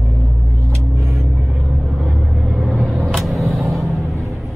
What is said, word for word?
(no speech)